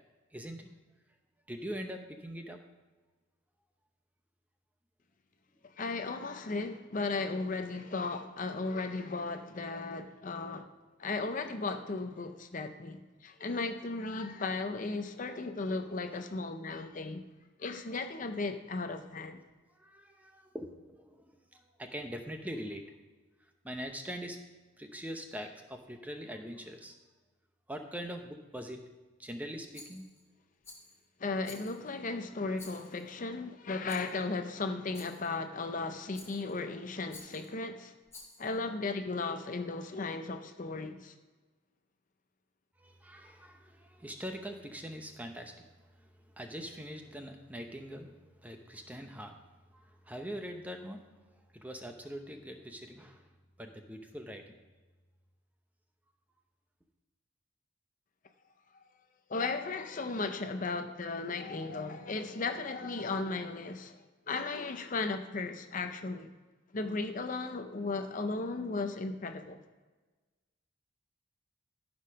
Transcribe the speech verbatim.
isn't it? Did you end up picking it up? I almost did, but I already thought I already bought that. Uh, I already bought two books that week, and my to-read pile is starting to look like a small mountain. It's getting a bit out of hand. I can definitely relate. My nightstand is precious stacks of literally adventures. What kind of book was it, generally speaking? Uh, it looked like a historical fiction. The title had something about a lost city or ancient secrets. I love getting lost in those kinds of stories. Historical fiction is fantastic. I just finished The Nightingale by Christine Hahn. Have you read that one? It was absolutely gut wrenching, but the beautiful writing. Oh, I've heard so much about the Nightingale. It's definitely on my list. I'm a huge fan of hers, actually. The Great Alone, wa- alone was incredible.